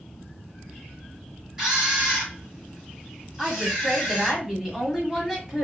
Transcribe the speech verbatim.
I just prayed that I'd be the only one that could.